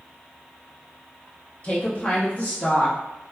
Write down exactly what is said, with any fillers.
Take a pint of the stock,